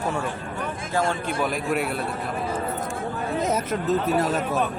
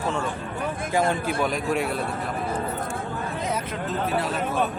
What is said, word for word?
পনেরো কেমন কি বলে ঘুরে গেলে দেখলাম একশো দুই তিন হাজার